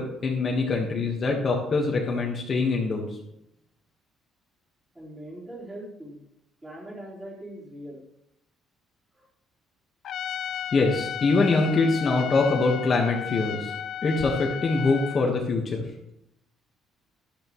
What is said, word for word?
in many countries that doctors recommend staying indoors. And mental health too. Climate anxiety is real. Yes, even young kids now talk about climate fears. It's affecting hope for the future.